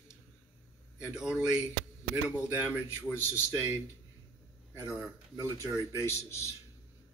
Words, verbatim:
and only minimal damage was sustained at our military bases.